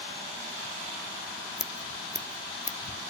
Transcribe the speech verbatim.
(no speech)